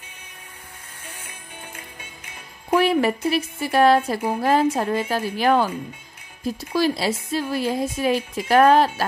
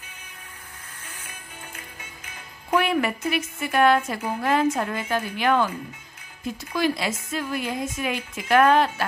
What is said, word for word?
코인 매트릭스가 제공한 자료에 따르면 비트코인 에스브이의 해시레이트가